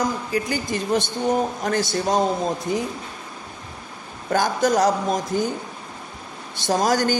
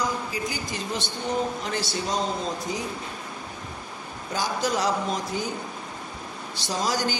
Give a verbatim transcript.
આમ કેટલીક ચીજવસ્તુઓ અને સેવાઓમાંથી પ્રાપ્ત લાભમાંથી સમાજની